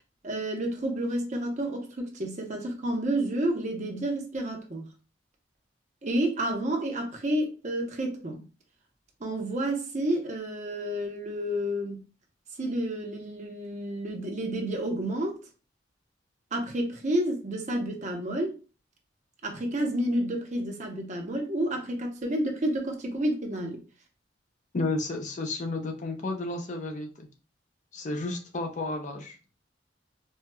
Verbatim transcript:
Euh, le trouble respiratoire obstructif, c'est-à-dire qu'on mesure les débits respiratoires et avant et après euh, traitement. On voit si, euh, le, si le, le- le- les débits augmentent après prise de salbutamol, après quinze minutes de prise de salbutamol ou après quatre semaines de prise de corticoïdes inhalés. Ouais, c'est- c'est- ce ne dépend pas de la sévérité. C'est juste par rapport à l'âge.